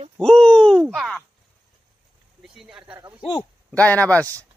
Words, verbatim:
Wuh. Wah. Di sini ada cara kamu. Uh, gaya nabas.